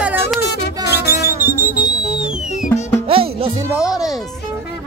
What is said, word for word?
¡La música! ¡Ey, los silbadores!